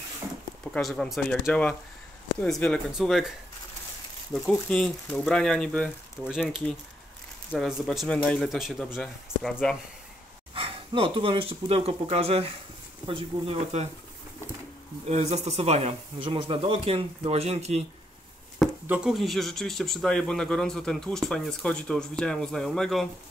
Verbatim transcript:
Pokażę Wam co i jak działa. Tu jest wiele końcówek do kuchni, do ubrania niby, do łazienki. Zaraz zobaczymy, na ile to się dobrze sprawdza. No, tu Wam jeszcze pudełko pokażę. Chodzi głównie o te zastosowania, że można do okien, do łazienki. Do kuchni się rzeczywiście przydaje, bo na gorąco ten tłuszcz fajnie schodzi, to już widziałem u znajomego.